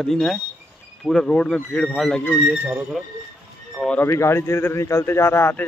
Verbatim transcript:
दिन है, पूरा रोड में भीड़ भाड़ लगी हुई है चारों तरफ। और अभी गाड़ी धीरे धीरे निकलते जा रहा है, आते